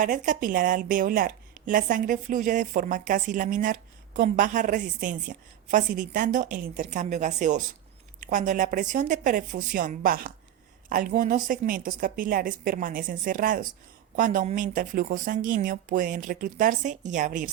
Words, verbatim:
Pared capilar alveolar. La sangre fluye de forma casi laminar, con baja resistencia, facilitando el intercambio gaseoso. Cuando la presión de perfusión baja, algunos segmentos capilares permanecen cerrados. Cuando aumenta el flujo sanguíneo, pueden reclutarse y abrirse.